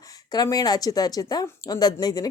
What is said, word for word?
ಕ್ರಮೇಣ ಹಚ್ಚುತ್ತಾ ಹಚ್ಚುತ್ತಾ ಒಂದು ಹದಿನೈದು ದಿನಕ್ಕೆ